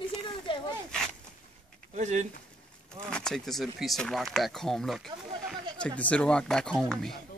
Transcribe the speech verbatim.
Take this little piece of rock back home. Look. Take this little rock back home with me.